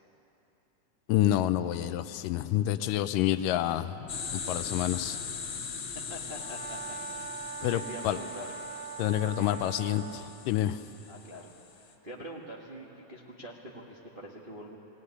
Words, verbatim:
No, no voy a ir a la oficina. De hecho, llevo sin ir ya un par de semanas. Pero, vale, tendré que retomar para la siguiente. Dime. Ah, claro. Te voy a preguntar si, qué escuchaste porque es que parece que volvió.